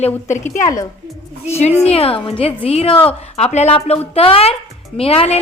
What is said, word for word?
उत्तर किती आलं? शून्य म्हणजे झिरो. आपल्याला आपलं उत्तर मिळाले